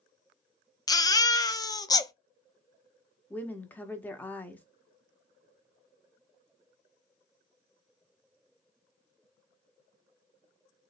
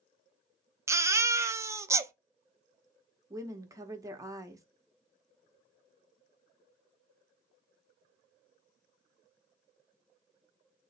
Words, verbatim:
Women covered their eyes.